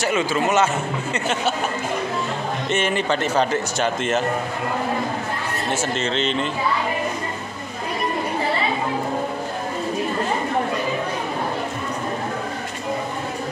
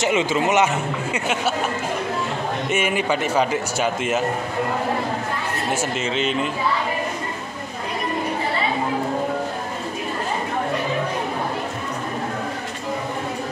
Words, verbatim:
Cek lu durung mulai. Ini batik-batik sejati ya. Ini sendiri ini.